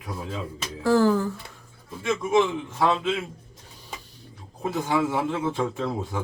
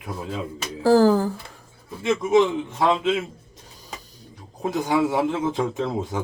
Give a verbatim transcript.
저거냐 그게. 어. 근데 그거 사람들이 혼자 사는 사람들은 그 절대로 못 사.